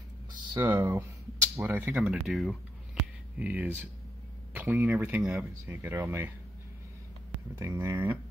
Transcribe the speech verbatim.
So what I think I'm going to do is clean everything up. See, I got all my everything there. Yep.